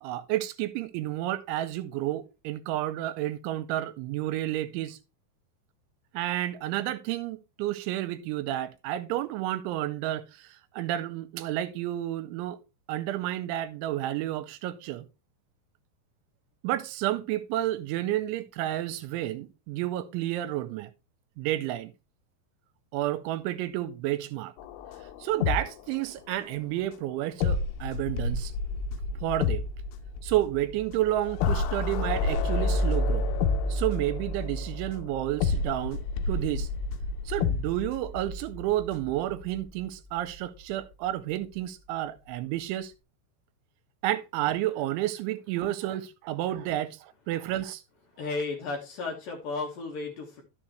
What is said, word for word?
Uh, it's keeping involved as you grow, encounter, encounter new realities. And another thing to share with you that I don't want to under under mm, like you know undermine that the value of structure, but some people genuinely thrives when give a clear roadmap, deadline, or competitive benchmark. So that's things an M B A provides a abundance for them. So waiting too long to study might actually slow growth. So maybe the decision boils down to this. So do you also grow the more when things are structured or when things are ambitious? And are you honest with yourself about that preference? Hey, that's such a powerful way to fr-